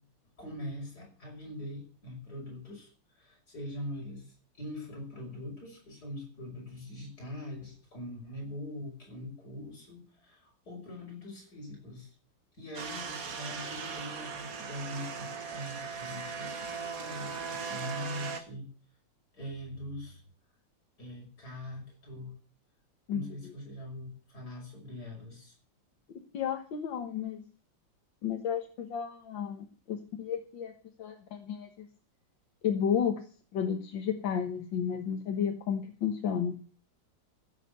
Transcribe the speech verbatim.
começa a vender, né, produtos, sejam eles infoprodutos, que são os produtos digitais, como um e-book, um curso, ou produtos físicos. E aí, é, dos é, cacto, não sei se você já ouviu falar sobre elas. Pior que não, mas, mas eu acho que eu já eu sabia que as pessoas vendem esses e-books, produtos digitais, assim, mas não sabia como que funciona.